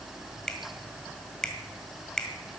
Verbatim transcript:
(no speech)